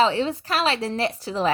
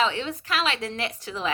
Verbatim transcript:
It was kind of like the next to the last.